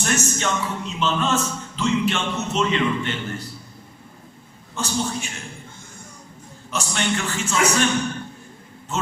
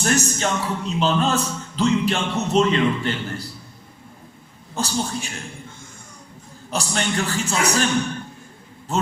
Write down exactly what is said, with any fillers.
ձեզ կյանքում իմանաս, դու իմ կյանքում որ երրորդ տեղն ես։ Ասում ախի չէ։ Ասում են գլխից ասեմ,